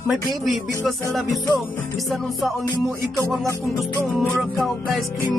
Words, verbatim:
My baby, because I love you so. Bisan unsaon nimo, ikaw ang akong gusto. Mura ka og ice cream.